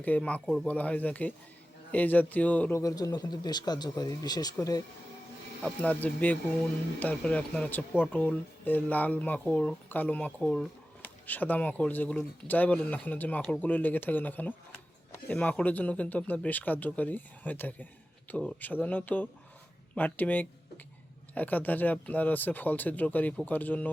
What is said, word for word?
কে মাকড় বলা হয় যাকে, এই জাতীয় রোগের জন্য কিন্তু বেশ কার্যকরী। বিশেষ করে আপনার যে বেগুন, তারপরে আপনার হচ্ছে পটল, লাল মাকড়, কালো মাকড়, সাদা মাকড়, যেগুলো যাই বলেন না কেন, যে মাকড়গুলোই লেগে থাকে না কেন, এই মাকড়ের জন্য কিন্তু আপনার বেশ কার্যকরী হয়ে থাকে। তো সাধারণত ভার্টিমেক একাধারে আপনার আছে ফল ছিদ্রকারী পোকার জন্য